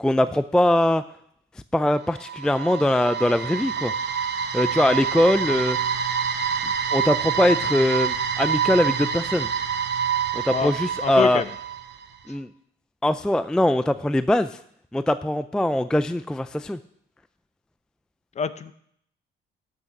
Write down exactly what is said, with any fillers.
qu'on n'apprend pas particulièrement dans la, dans la vraie vie, quoi. Euh, tu vois, à l'école, euh, on t'apprend pas à être euh, amical avec d'autres personnes. On t'apprend ah, juste à... Okay. En soi, non, on t'apprend les bases, mais on t'apprend pas à engager une conversation. Ah, tu...